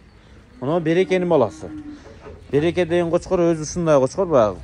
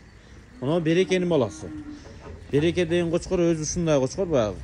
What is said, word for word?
Мына Берекенин баласы. Береке деген кочкор өзү ушундай кочкор баягы.